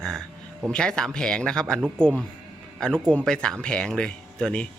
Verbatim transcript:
อ่าผมใช้สามแผงนะครับอนุกรมอนุกรมไปสามแผงเลยตัวนี้